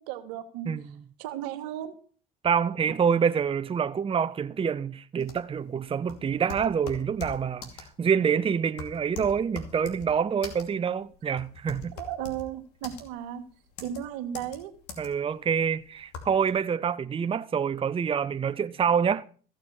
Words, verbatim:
kiểu được Ừ. trọn vẹn hơn. Tao cũng thế thôi, bây giờ nói chung là cũng lo kiếm tiền để tận hưởng cuộc sống một tí đã, rồi lúc nào mà duyên đến thì mình ấy thôi, mình tới mình đón thôi, có gì đâu nhỉ. Ừ, nói chung là đến đâu hay đến đấy. Ừ, ok, thôi bây giờ tao phải đi mất rồi, có gì à, mình nói chuyện sau nhé.